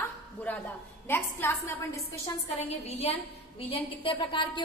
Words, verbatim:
बुरादा। Next class में अपन discussions करेंगे विलियन। विलियन कितने प्रकार के